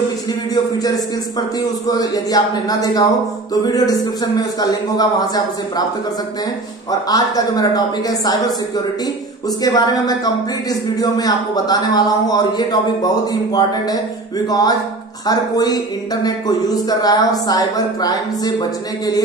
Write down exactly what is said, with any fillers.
पिछली video future skills पर थी, उसको यदि आपने ना देखा हो तो वीडियो डिस्क्रिप्शन में उसका लिंक होगा, वहां से आप उसे प्राप्त कर सकते हैं। और आज का जो मेरा टॉपिक है साइबर सिक्योरिटी, उसके बारे में मैं कंप्लीट इस वीडियो में आपको बताने वाला हूं। और ये टॉपिक बहुत ही इंपॉर्टेंट है बिकॉज हर कोई इंटरनेट को यूज कर रहा है और साइबर क्राइम से बचने के लिए